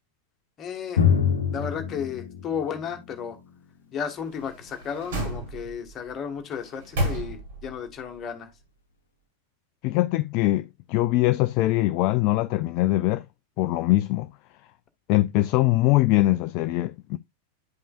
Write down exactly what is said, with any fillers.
Eh, la verdad que estuvo buena, pero ya su última que sacaron, como que se agarraron mucho de su éxito y ya no le echaron ganas. Fíjate que yo vi esa serie igual, no la terminé de ver por lo mismo. Empezó muy bien esa serie,